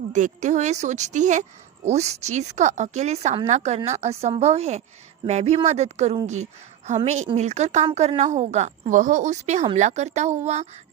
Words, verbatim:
देखते हुए सोचती है, उस चीज़ का अकेले सामना करना असंभव है। मैं भी मदद करूंगी, हमें मिलकर काम करना होगा। वह उस पे हमला करता हुआ